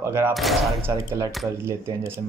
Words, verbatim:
अगर आप सारे सारे कलेक्ट कर लेते हैं, जैसे